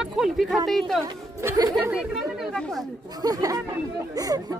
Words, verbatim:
कुल्फी खाते इथं